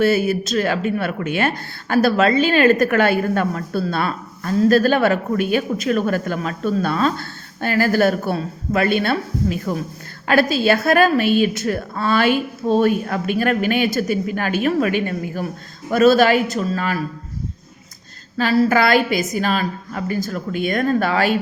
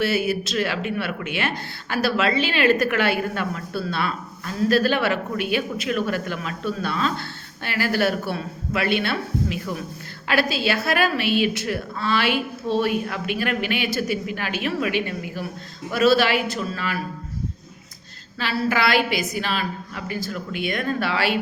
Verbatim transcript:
இற்று அப்படின்னு வரக்கூடிய அந்த வல்லின எழுத்துக்களாக இருந்தால் மட்டும்தான் அந்த இதில் வரக்கூடிய குற்றியலுகரத்தில் மட்டும்தான் என்னதில் இருக்கும் வல்லினம் மிகும். அடுத்து யகர மெய்யிற்று ஆய் போய் அப்படிங்கிற வினையச்சத்தின் பின்னாடியும் வல்லினம் மிகும். வருவதாய் சொன்னான், நன்றாய் பேசினான் அப்படின்னு சொல்லக்கூடிய அந்த ஆய்